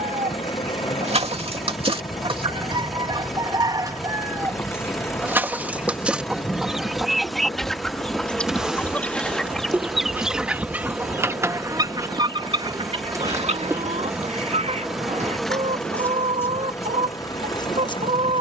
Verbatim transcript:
(no speech)